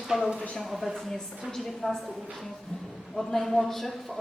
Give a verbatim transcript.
W szkole uczy się obecnie sto dziewiętnastu uczniów, od najmłodszych w